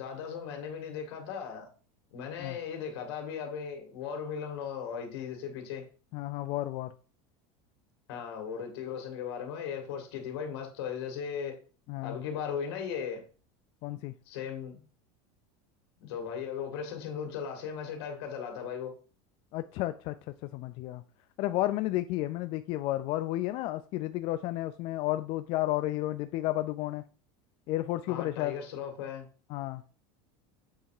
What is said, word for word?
ज्यादा तो मैंने भी नहीं देखा था। मैंने हाँ ये देखा था अभी अभी वॉर फिल्म आई थी जैसे पीछे। हाँ हाँ वॉर वॉर। हाँ वो ऋतिक रोशन के बारे में एयरफोर्स की थी भाई, मस्त है। जैसे हाँ अब की बार हुई ना ये कौन सी? सेम जो भाई अभी ऑपरेशन सिंदूर चला, सेम ऐसे टाइप का चला था भाई वो। अच्छा अच्छा अच्छा अच्छा समझ गया। अरे वॉर मैंने देखी है, मैंने देखी है वॉर। वॉर वही है ना, उसकी ऋतिक रोशन है उसमें और दो चार और हीरो, दीपिका पादुकोण है, एयरफोर्स के ऊपर हाँ है शायद। टाइगर श्रॉफ है। हाँ